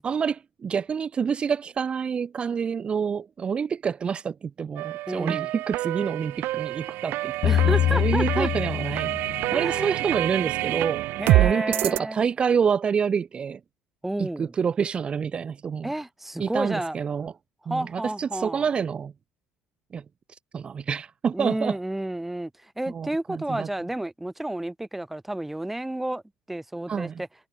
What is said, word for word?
あんまり逆に潰しが効かない感じの、オリンピックやってましたって言っても、じゃあオリンピック次のオリンピックに行くかって言ったら、そういうタイプではない。割とそういう人もいるんですけど、オリンピックとか大会を渡り歩いて行くプロフェッショナルみたいな人もいたんですけど、うん、私ちょっとそこまでの、いや、ちょっとな、みたいな。うんうんうん。え、っていうことは、じゃあ、でももちろんオリンピックだから多分よねんごって想定して、